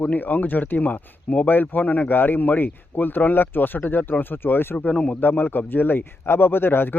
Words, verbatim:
ની અંગ ઝડતીમાં mobile phone અને ગાડી મળી કુલ ત્રણ લાખ ચોસઠ હજાર ત્રણસો ચોવીસ રૂપિયાનો મુદ્દામાલ કબજે લઈ આ બાબતે રાજગઢ